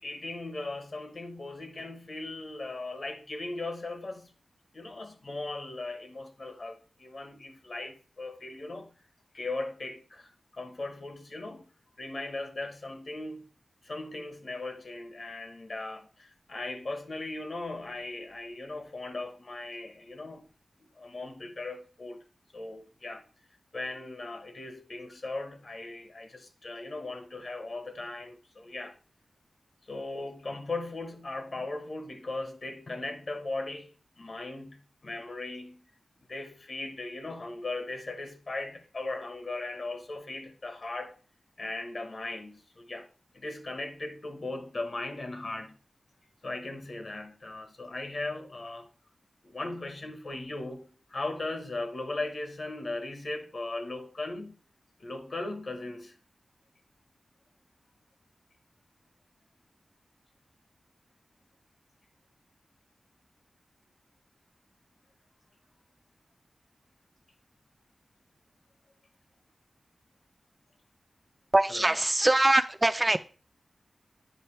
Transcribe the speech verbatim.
Eating uh, something cozy can feel uh, like giving yourself a s- you know a small uh, emotional hug, even if life uh, feel you know chaotic. Comfort foods you know remind us that something some things never change. And uh, I personally you know i i you know fond of my you know uh, mom prepare food. So yeah, when uh, it is being served, i i just uh, you know want to have all the time. So yeah, so, comfort foods are powerful because they connect the body, mind, memory. They feed, you know, hunger. They satisfy our hunger and also feed the heart and the mind. So, yeah, it is connected to both the mind and heart. So, I can say that. Uh, so, I have uh, one question for you. How does uh, globalization uh, reshape uh, local local cousins? Yes, Hello. so definitely.